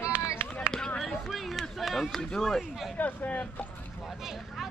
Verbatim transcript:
Don't you do it.